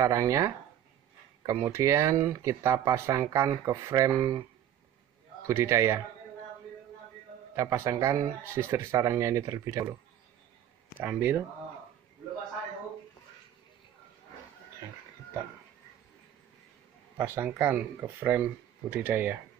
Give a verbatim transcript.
barangnya, kemudian kita pasangkan ke frame budidaya. Kita pasangkan sister sarangnya ini terlebih dahulu. Kita ambil, kita pasangkan ke frame budidaya.